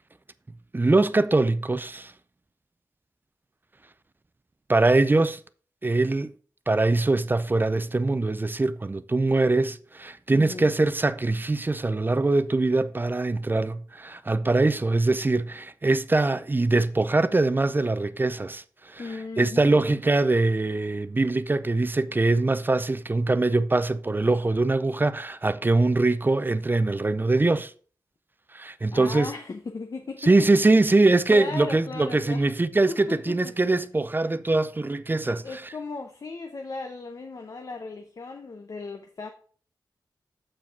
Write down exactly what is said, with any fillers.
Los católicos, para ellos, el paraíso está fuera de este mundo, es decir, cuando tú mueres, tienes que hacer sacrificios a lo largo de tu vida para entrar al paraíso, es decir, esta y despojarte además de las riquezas. Esta Mm, lógica de bíblica que dice que es más fácil que un camello pase por el ojo de una aguja a que un rico entre en el reino de Dios. ah, Entonces, sí, sí, sí, sí, es que lo que, claro, lo que claro, claro. significa es que te tienes que despojar de todas tus riquezas. Es como, sí, es la- lo mismo, ¿no? De la religión, de lo que está.